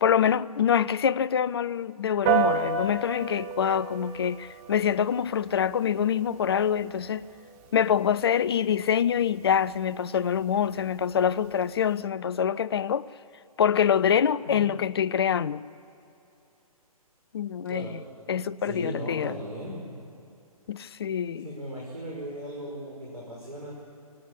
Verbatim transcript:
Por lo menos, no es que siempre estoy de mal de buen humor, hay momentos en que, guau, como que me siento como frustrada conmigo mismo por algo, y entonces me pongo a hacer y diseño y ya, se me pasó el mal humor, se me pasó la frustración, se me pasó lo que tengo, porque lo dreno en lo que estoy creando. No, eh, Claro. es súper Sí, no, está divertido. bien. Sí, Sí. me imagino que es algo como que te apasiona.